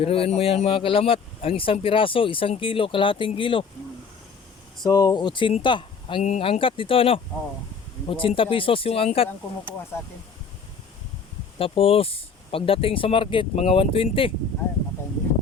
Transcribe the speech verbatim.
Biruin mo yan mga kalamat, ang isang piraso, isang kilo, kalahating kilo. So, eighty ang angkat dito, ano? Oo. eighty pesos yung angkat. Ang kumukuha sa akin. Tapos, pagdating sa market, mga one twenty. Ay,